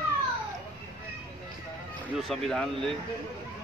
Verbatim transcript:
यो संविधानले